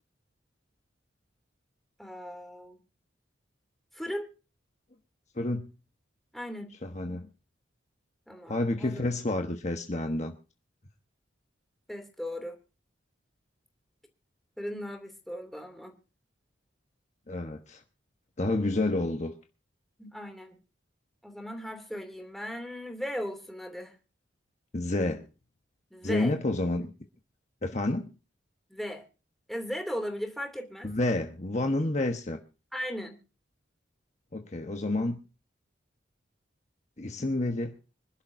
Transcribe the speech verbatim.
Aa, fırın. Fırın. Aynen. Şahane. Tamam. Halbuki O zaman fes vardı Fesleğen'den. fes doğru. Fırın nafis doğru ama. Evet. Daha güzel oldu. Aynen. O zaman harf söyleyeyim ben. V olsun hadi. Z. V. Zeynep o zaman. Efendim? V. Ya Z de olabilir fark etmez. V. Van'ın V'si. Aynen. Okey. O zaman isim Veli.